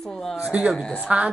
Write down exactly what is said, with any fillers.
そうだ。水曜日ってさーん